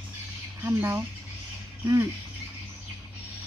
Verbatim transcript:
ทำแล้วอืม